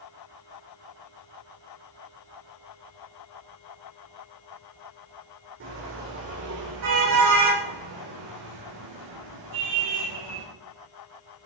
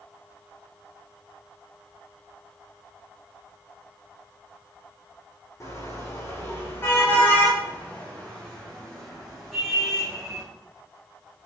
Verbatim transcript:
(no speech)